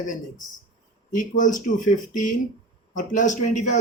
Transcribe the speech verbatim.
seven x equals to fifteen और plus twenty five